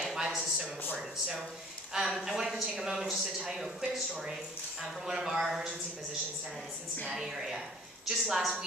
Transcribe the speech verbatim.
and why this is so important. So um, I wanted to take a moment just to tell you a quick story um, from one of our emergency physicians down in the Cincinnati area. Just last week,